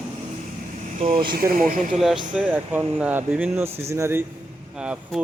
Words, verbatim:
তো শীতের মৌসুম চলে আসছে, এখন বিভিন্ন সিজনারি ফুল